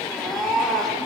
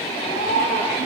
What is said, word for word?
(no speech)